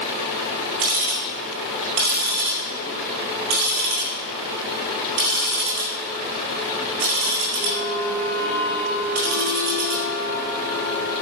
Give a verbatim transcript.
(no speech)